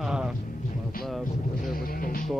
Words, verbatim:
Ah, my love, never